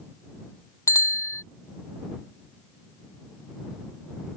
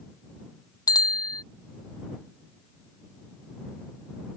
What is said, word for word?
(no speech)